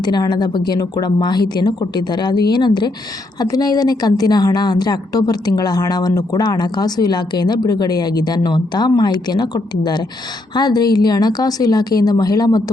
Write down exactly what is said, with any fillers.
ಕಂತಿನ ಹಣದ ಬಗ್ಗೆಯೂ ಕೂಡ ಮಾಹಿತಿಯನ್ನು ಕೊಟ್ಟಿದ್ದಾರೆ. ಅದು ಏನಂದರೆ ಹದಿನೈದನೇ ಕಂತಿನ ಹಣ ಅಂದರೆ ಅಕ್ಟೋಬರ್ ತಿಂಗಳ ಹಣವನ್ನು ಕೂಡ ಹಣಕಾಸು ಇಲಾಖೆಯಿಂದ ಬಿಡುಗಡೆಯಾಗಿದೆ ಅನ್ನುವಂತಹ ಮಾಹಿತಿಯನ್ನು ಕೊಟ್ಟಿದ್ದಾರೆ. ಆದರೆ ಇಲ್ಲಿ ಹಣಕಾಸು ಇಲಾಖೆಯಿಂದ ಮಹಿಳಾ ಮತ್ತು